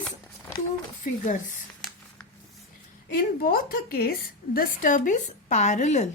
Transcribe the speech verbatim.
two figures. In both the case, the stub is parallel.